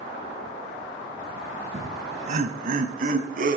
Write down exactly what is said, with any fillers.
(no speech)